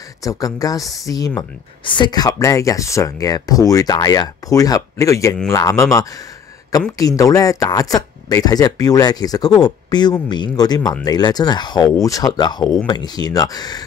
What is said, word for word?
就更加斯文，適合咧日常嘅佩戴啊，配合呢個型男啊嘛。咁見到咧打側你睇隻錶咧，其實嗰個錶面嗰啲紋理咧真係好出啊，好明顯啊。